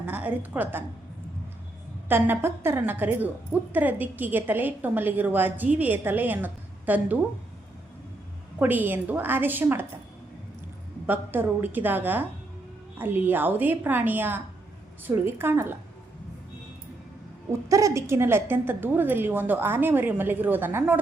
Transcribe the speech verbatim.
ಅರಿತುಕೊಳ್ತಾನೆ. ತನ್ನ ಭಕ್ತರನ್ನು ಕರೆದು ಉತ್ತರ ದಿಕ್ಕಿಗೆ ತಲೆಯಿಟ್ಟು ಮಲಗಿರುವ ಜೀವಿಯ ತಲೆಯನ್ನು ತಂದು ಕೊಡಿ ಎಂದು ಆದೇಶ ಮಾಡ್ತಾನೆ. ಭಕ್ತರು ಹುಡುಕಿದಾಗ ಅಲ್ಲಿ ಯಾವುದೇ ಪ್ರಾಣಿಯ ಸುಳಿವಿ ಕಾಣಲ್ಲ. ಉತ್ತರ ದಿಕ್ಕಿನಲ್ಲಿ ಅತ್ಯಂತ ದೂರದಲ್ಲಿ ಒಂದು ಆನೆ ಮರಿ ಮಲಗಿರುವುದನ್ನು ನೋಡ್ತಾರೆ.